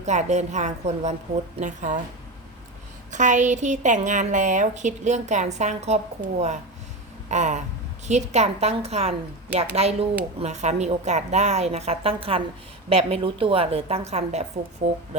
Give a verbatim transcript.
โอกาสเดินทางคนวันพุธนะคะใครที่แต่งงานแล้วคิดเรื่องการสร้างครอบครัวอ่าคิดการตั้งครรภ์อยากได้ลูกนะคะมีโอกาสได้นะคะตั้งครรภ์แบบไม่รู้ตัวหรือตั้งครรภ์แบบฟุกๆ